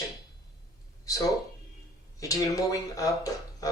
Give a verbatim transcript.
So it will moving up, up